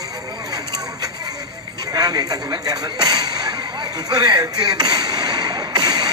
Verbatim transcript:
Nah, nih kan cuma jangan. Super ya,